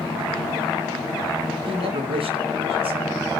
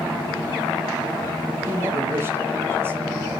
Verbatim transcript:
He never wished that.